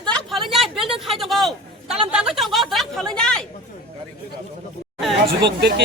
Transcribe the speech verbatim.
Drag ফালাইনাই বেলডং খাইদঙ্গো তালাম দাঙ্গো দঙ্গো drag ফালাইনাই যুবকদেরকে